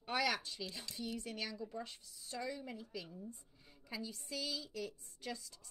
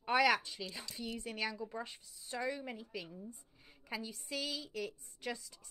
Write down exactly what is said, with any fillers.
I actually love using the angle brush for so many things. Can you see? It's just